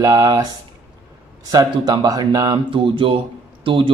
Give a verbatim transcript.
satu tambah enam, tujuh. tujuh